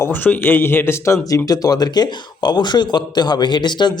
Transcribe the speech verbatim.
অবশ্যই এই হেডস্ট্যান্ড জিমটা তোমাদেরকে অবশ্যই করতে হবে। হেডস্ট্যান্ড